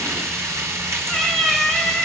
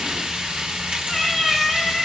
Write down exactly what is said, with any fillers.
(no speech)